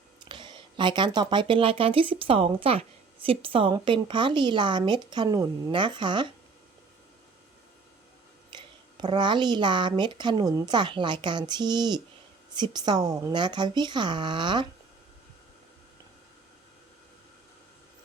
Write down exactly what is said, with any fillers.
รายการต่อไปเป็นรายการที่สิบสองจ้ะสิบสองเป็นพระลีลาเม็ดขนุนนะคะพระลีลาเม็ดขนุนจ้ะรายการที่สิบสองนะคะพี่ขา